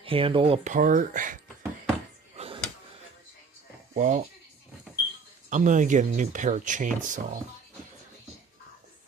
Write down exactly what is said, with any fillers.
handle apart. Well, I'm going to get a new pair of chainsaw.